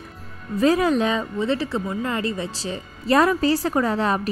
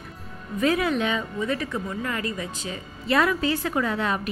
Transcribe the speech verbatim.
விரலை உதட்டுக்கு முன்னாடி வச்சு யாரும் பேசக்கூடாதா அப்படி